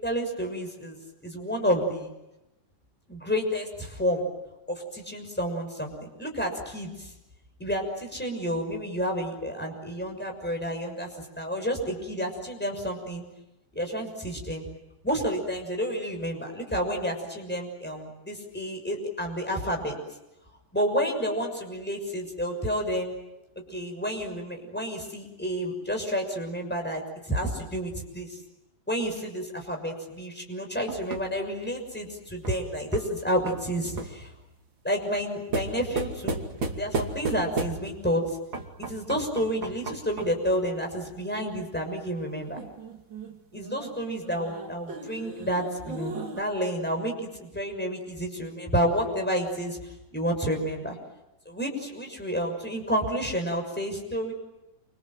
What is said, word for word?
telling stories is is one of the greatest form of teaching someone something. Look at kids. If you are teaching your, maybe you have a, an, a younger brother, younger sister, or just a kid, you are teaching them something, you're trying to teach them. Most of the times they don't really remember. Look at when they are teaching them um, this A, A and the alphabet. But when they want to relate it, they'll tell them, okay, when you rem- when you see A, just try to remember that it has to do with this. When you see this alphabet, be you know, try to remember that relate it to them. Like this is how it is. Like my my nephew too. There are some things that he's being taught. It is those story, the little story they tell them that is behind this that make him remember. It's those stories that will, that will bring that, you know, that lane. That will make it very very easy to remember whatever it is you want to remember. So which which we um, so in conclusion, I would say story